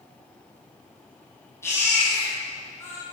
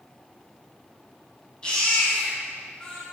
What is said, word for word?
(no speech)